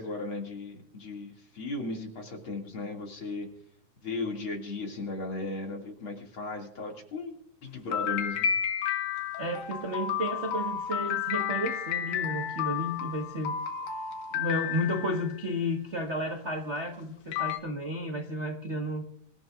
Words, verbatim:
agora, né, de, de filmes e passatempos, né? Você vê o dia a dia, assim, da galera, vê como é que faz e tal, tipo um Big Brother mesmo. É, porque também tem essa coisa de você se reconhecer ali, né, aquilo ali, que vai ser... Muita coisa do que, que a galera faz lá é a coisa que você faz também, vai ser vai criando